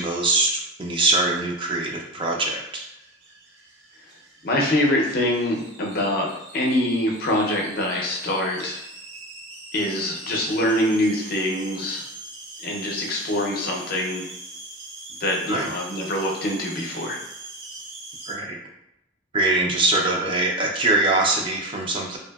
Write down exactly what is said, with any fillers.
most when you start a new creative project? My favorite thing about any project that I start is just learning new things and just exploring something that you know, I've never looked into before. Right. Creating just sort of a, a curiosity from something